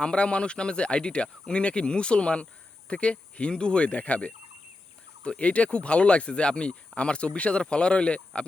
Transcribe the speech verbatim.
আমরা মানুষ নামে যে আইডিটা উনি নাকি মুসলমান থেকে হিন্দু হয়ে দেখাবে। তো এইটা খুব ভালো লাগছে যে আপনি আমার চব্বিশ হাজার ফলোয়ার হইলে